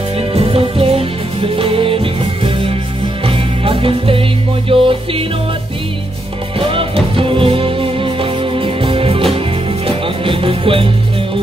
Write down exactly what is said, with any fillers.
En tus ausencias de mi existencia, ¿a quién tengo yo sino a ti, oh Jesús? Aunque no encuentre